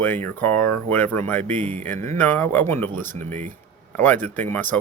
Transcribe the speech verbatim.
in your car, whatever it might be. And no, I, I wouldn't have listened to me. I like to think of myself